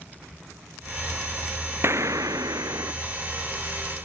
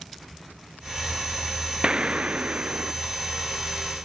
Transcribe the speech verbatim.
(no speech)